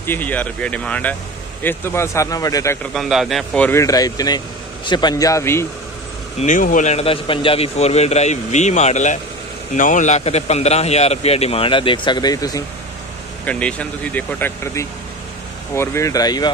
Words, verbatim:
पच्ची हज़ार रुपया डिमांड है। इस तो बाद सारे नाल वड्डे ट्रैक्टर तुहानूं दसदे आ फोर व्हील ड्राइव च ने छपंजा बीह न्यू होलैंड का छपंजा भी फोर व्हील ड्राइव बीह मॉडल है। नौ लख ते पंद्रह हज़ार रुपया डिमांड है। देख सकते जी तुसीं कंडीशन तुसीं देखो ट्रैक्टर की फोर व्हील ड्राइव आ।